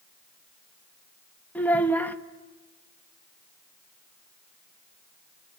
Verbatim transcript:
Mamma.